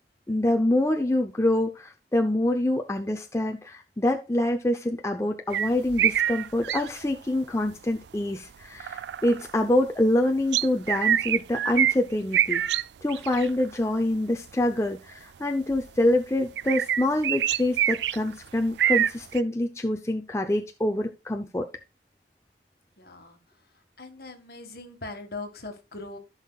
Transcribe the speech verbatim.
The more you grow, the more you understand that life isn't about avoiding discomfort or seeking constant ease. It's about learning to dance with the uncertainty, to find the joy in the struggle, and to celebrate the small victories that comes from consistently choosing courage over comfort. Yeah, and the amazing paradox of growth